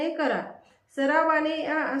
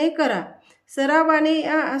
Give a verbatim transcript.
करा. सरावाने या